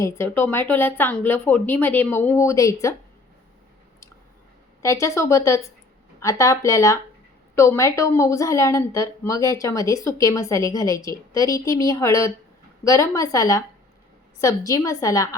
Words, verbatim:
घ्यायचं. टोमॅटोला चांगलं फोडणीमध्ये मऊ होऊ द्यायचं. त्याच्यासोबतच आता आपल्याला टोमॅटो मऊ झाल्यानंतर मग याच्यामध्ये सुके मसाले घालायचे. तर इथे मी हळद, गरम मसाला, सब्जी मसाला,